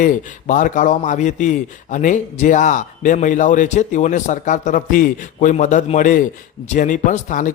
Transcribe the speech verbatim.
બહાર કાઢવામાં આવી હતી અને જે આ બે મહિલાઓ રહે છે તેઓને સરકાર તરફથી કોઈ મદદ મળે જેની પણ સ્થાનિક